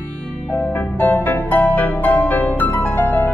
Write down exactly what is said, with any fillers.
(no speech)